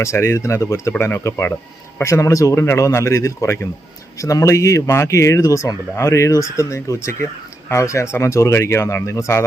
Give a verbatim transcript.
ശരീരത്തിനകത്ത് പൊരുത്തപ്പെടാനൊക്കെ പാട്. പക്ഷേ നമ്മൾ ചോറിൻ്റെ അളവ് നല്ല രീതിയിൽ കുറയ്ക്കുന്നു. പക്ഷെ നമ്മൾ ഈ ബാക്കി ഏഴ് ദിവസം ഉണ്ടല്ലോ, ആ ഒരു ഏഴ് ദിവസത്തിൽ നിങ്ങൾക്ക് ഉച്ചയ്ക്ക് ആവശ്യാനുസരണം ചോറ് കഴിക്കാവുന്നതാണ്. നിങ്ങൾ സാധാരണ